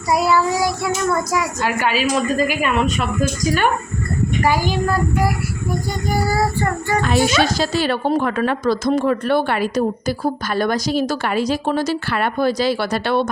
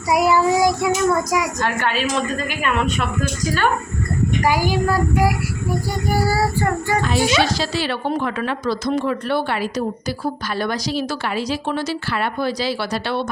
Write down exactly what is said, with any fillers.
তাই আমরা এখানে বসে আছি। আর গাড়ির মধ্যে থেকে কেমন শব্দ হচ্ছিল? গাড়ির মধ্যে আয়ুষের সাথে এরকম ঘটনা প্রথম ঘটলেও গাড়িতে উঠতে খুব ভালোবাসে, কিন্তু গাড়ি যে কোনোদিন খারাপ হয়ে যায় এই কথাটা ও